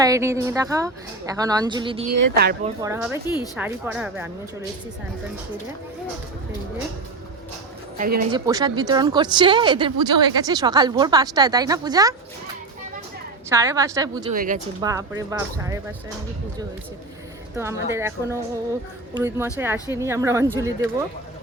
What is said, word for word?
শাড়ি নিয়ে দিয়ে দেখাও। এখন অঞ্জলি দিয়ে তারপর পরা হবে কি শাড়ি পরা হবে। আমিও চলে এসেছি স্নান টান সেরে। সেই যে একজন এই যে প্রসাদ বিতরণ করছে। এদের পুজো হয়ে গেছে সকাল ভোর পাঁচটায়, তাই না পূজা? সাড়ে পাঁচটায় পুজো হয়ে গেছে। বাপরে বাপ, সাড়ে পাঁচটায় নাকি পুজো হয়েছে। তো আমাদের এখনও পুরোহিত মশাই আসেনি, আমরা অঞ্জলি দেবো।